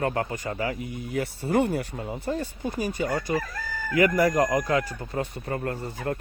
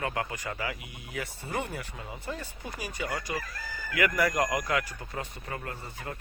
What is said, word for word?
choroba posiada i jest również myląca, jest spuchnięcie oczu jednego oka, czy po prostu problem ze wzrokiem.